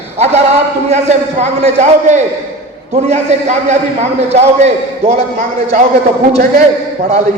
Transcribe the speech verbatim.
अगर आप दुनिया से मांगने जाओगे, दुनिया से कामयाबी मांगने जाओगे, दौलत मांगने जाओगे तो पूछेंगे पढ़ा लिखा